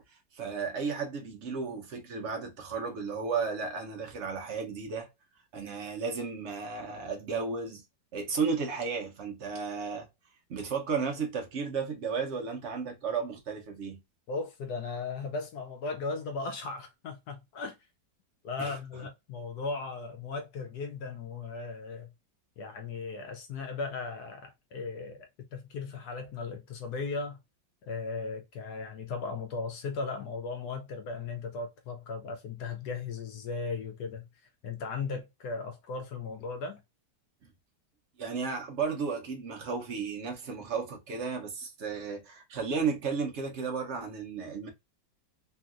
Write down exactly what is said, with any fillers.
فأي حد بييجي له فكر بعد التخرُّج اللي هو لأ، أنا داخل على حياة جديدة، أنا لازم آه، أتجوّز، آآ سُنّة الحياة، فأنت بتفكّر نفس التفكير ده في الجواز والّا أنت عندك آراء مختلفة فيه؟ اوف، ده انا بسمع موضوع الجواز ده بقشعر. لا لا، موضوع موتر جدا، و يعني اثناء بقى آه، التفكير في حالتنا الاقتصاديه، آه، ك يعني طبقه متوسطه، لا موضوع موتر بقى ان انت تقعد تفكر بقى في انت هتجهز ازاي وكده. انت عندك آه، افكار في الموضوع ده؟ يعني برضو اكيد مخاوفي نفس مخاوفك كده، بس آه، خلينا نتكلم كده كده بره عن ال-